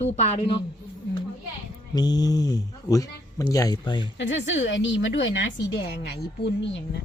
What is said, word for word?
ตู้ปลาด้วยเนาะนี่อุ้ยมันใหญ่ไปแต่ถ้าซื้อไอ้นี่มาด้วยนะสีแดงไงญี่ปุ่นนี่อย่างนะ